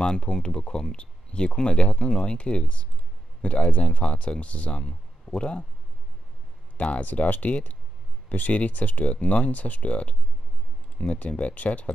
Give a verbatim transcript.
Punkte bekommt. Hier, guck mal, der hat nur neun Kills. Mit all seinen Fahrzeugen zusammen. Oder? Da, also da steht, beschädigt, zerstört. neun zerstört. Und mit dem Bad Chat hat